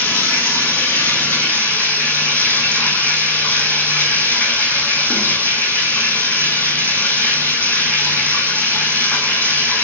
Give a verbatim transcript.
(no speech)